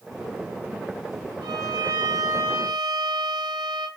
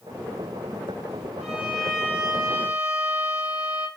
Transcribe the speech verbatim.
(no speech)